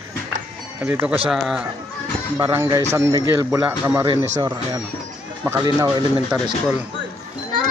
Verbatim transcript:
Dito ko sa Barangay San Miguel, Bula, Camarines Sur. Ayan, Makalinaw Elementary School.